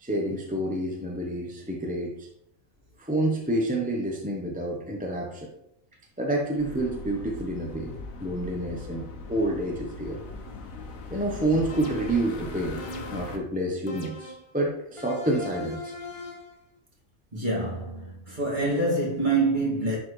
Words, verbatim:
sharing stories, memories, regrets, phones patiently listening without interruption. That actually feels beautiful in a way. Loneliness in old age is real. You know, phones could reduce the pain, not replace humans, but soften silence. Yeah, for elders it might be blessed.